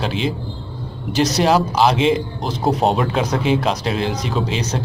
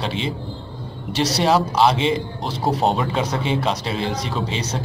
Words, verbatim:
करिए, जिससे आप आगे उसको फॉरवर्ड कर सकें, कास्टिंग एजेंसी को भेज सकें।